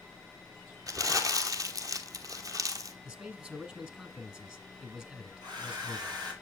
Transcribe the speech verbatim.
Despite Sir Richmond's confidences, it was evident it was over.